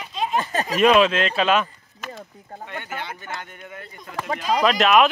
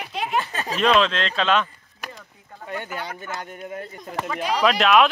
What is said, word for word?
ये हो देख कला, ध्यान भी ना दे रहा है, पर जाओ।